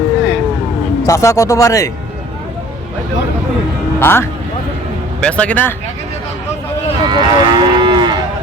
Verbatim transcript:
চাচা কত পারে? হ্যাঁ বেচা কিনা